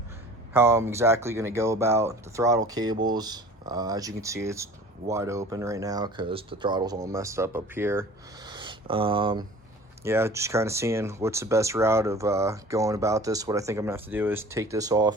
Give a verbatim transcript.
how I'm exactly going to go about the throttle cables. Uh, as you can see, it's wide open right now because the throttle's all messed up up here. Um, yeah, just kind of seeing what's the best route of uh, going about this. What I think I'm gonna have to do is take this off